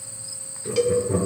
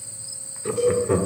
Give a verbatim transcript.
(no speech)